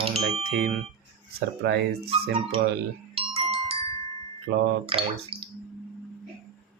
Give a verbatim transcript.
like theme, surprise, simple, clock, guys.